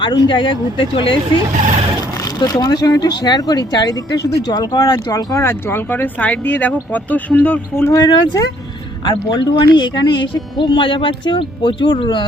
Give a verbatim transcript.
দারুণ জায়গায় ঘুরতে চলে এসেছি, তো তোমাদের সঙ্গে একটু শেয়ার করি। চারিদিকটা শুধু জল কর আর জল কর আর জল করের সাইড দিয়ে দেখো কত সুন্দর ফুল হয়ে রয়েছে। আর বল্ডুয়ানি এখানে এসে খুব মজা পাচ্ছে, প্রচুর